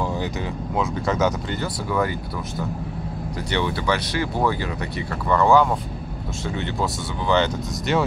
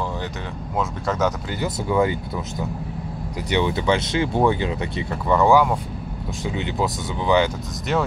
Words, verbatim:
Это, может быть, когда-то придется говорить, потому что это делают и большие блогеры, такие как Варламов, потому что люди просто забывают это сделать.